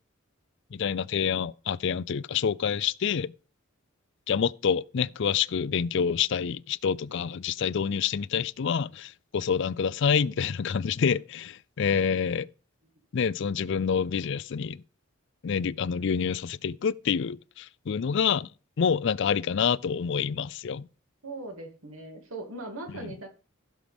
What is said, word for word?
みたいな提案、あ、提案というか紹介して、じゃあもっとね、詳しく勉強したい人とか、実際導入してみたい人はご相談くださいみたいな感じで、えーね、その自分のビジネスに、ね、りゅあの流入させていくっていうのが、もうなんかありかなと思いますよ。そうですね。そう、まあ、まうん。さにだ